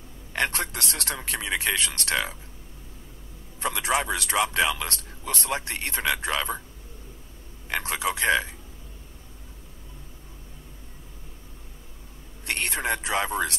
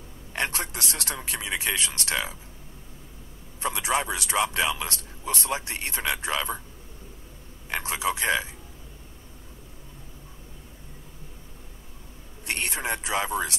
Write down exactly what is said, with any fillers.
and click the System Communications tab. From the drivers drop-down list, we'll select the Ethernet driver and click OK. The Ethernet driver is